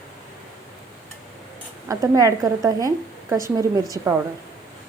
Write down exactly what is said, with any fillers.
आता मी ॲड करत आहे काश्मीरी मिरची पावडर.